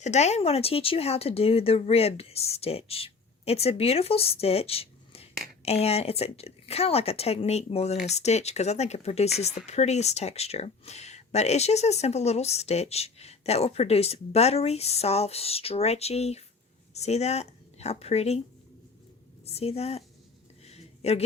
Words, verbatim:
Today I'm going to teach you how to do the ribbed stitch. It's a beautiful stitch, and it's a, kind of like a technique more than a stitch, because I think it produces the prettiest texture. But it's just a simple little stitch that will produce buttery, soft, stretchy. See that? How pretty? See that? It'll give